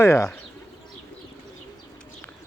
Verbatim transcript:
ya.